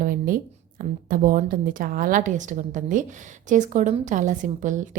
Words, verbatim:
అండి. అంత బాగుంటుంది, చాలా టేస్ట్గా ఉంటుంది. చేసుకోవడం చాలా సింపుల్.